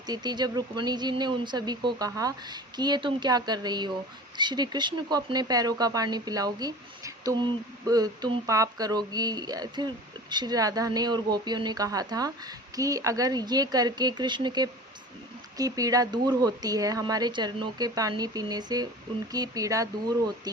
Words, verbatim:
थी जब रुक्मिणी जी ने उन सभी को कहा कि ये तुम क्या कर रही हो, श्री कृष्ण को अपने पैरों का पानी पिलाओगी, तुम तुम पाप करोगी। फिर श्री राधा ने और गोपियों ने कहा था कि अगर ये करके कृष्ण के की पीड़ा दूर होती है, हमारे चरणों के पानी पीने से उनकी पीड़ा दूर होती